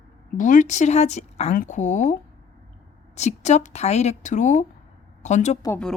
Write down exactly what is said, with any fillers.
물칠하지 않고 직접 다이렉트로 건조법으로